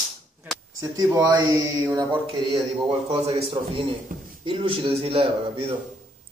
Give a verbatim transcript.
Se tipo hai una porcheria, tipo qualcosa che strofini, il lucido si leva, capito?